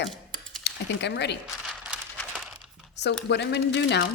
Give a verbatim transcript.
Okay, I think I'm ready. So what I'm going to do now